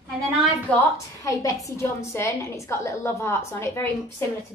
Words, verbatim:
And then I've got a Betsy Johnson, and it's got little love hearts on it, very similar to